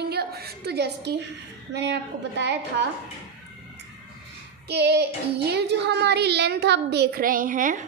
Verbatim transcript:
तो जैसे कि मैंने आपको बताया था कि ये जो हमारी लेंथ आप देख रहे हैं